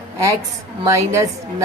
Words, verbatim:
x minus nine.